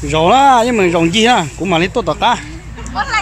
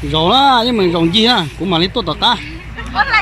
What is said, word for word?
Rau là nhưng mà rau gì á cũng mà lấy tốt tất cả.